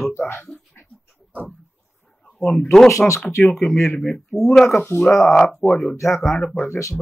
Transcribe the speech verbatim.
होता है। उन दो संस्कृतियों के मेल में पूरा का पूरा आपको अयोध्या कांड पढ़ते समय